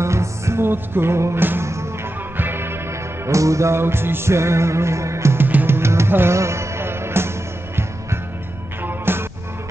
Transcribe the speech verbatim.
Smutku udał ci się.